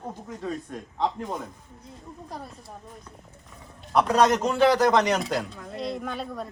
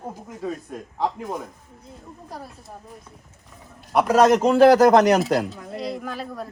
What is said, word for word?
উপকৃত হয়েছে আপনি বলেন? জি উপকার হয়েছে, ভালো হয়েছে। আপনারা আগে কোন জায়গা থেকে পানি আনতেন? এই মালেকো বাড়ি